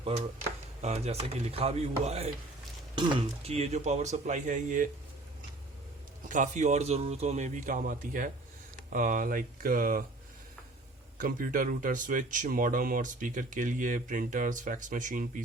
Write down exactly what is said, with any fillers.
पर जैसा कि लिखा भी हुआ है कि ये जो पावर सप्लाई है ये काफ़ी और ज़रूरतों में भी काम आती है, like computer router switch, modem और स्पीकर के लिए, प्रिंटर्स, फैक्स मशीन, पी